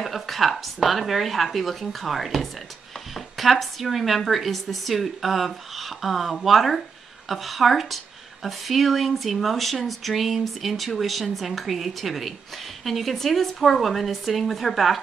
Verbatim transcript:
Of Cups. Not a very happy looking card, is it? Cups, you remember, is the suit of uh, water, of heart, of feelings, emotions, dreams, intuitions, and creativity. And you can see this poor woman is sitting with her back